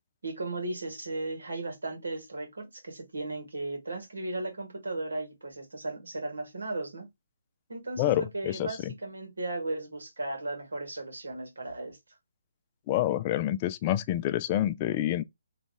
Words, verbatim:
Y como dices, eh, hay bastantes récords que se tienen que transcribir a la computadora y pues estos al- ser almacenados, ¿no? Entonces lo Claro, que es así. básicamente hago es buscar las mejores soluciones para esto. Wow, realmente es más que interesante. Y en-